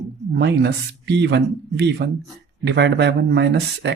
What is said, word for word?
minus p one v one divided by one minus x.